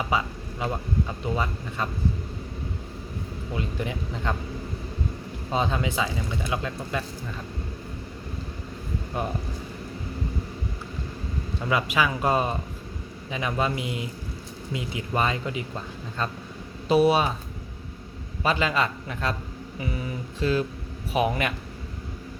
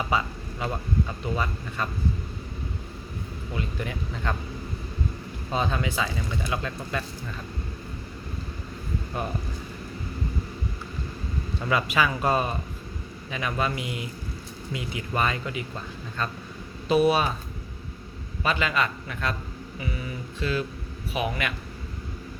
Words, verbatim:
ปัดระหว่างกับตัววัดนะครับโอลิงตัวนี้นะครับพอถ้าไม่ใส่เนี่ยมันจะล็อกแรกล็อกแรกนะครับก็สำหรับช่างก็แนะนำว่ามีมีติดไว้ก็ดีกว่านะครับตัววัดแรงอัดนะครับอืมคือของเนี่ย